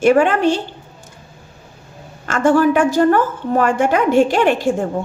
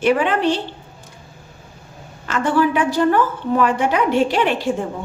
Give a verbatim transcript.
এবার আমি আধা ঘন্টার জন্য ময়দাটা ঢেকে রেখে দেব।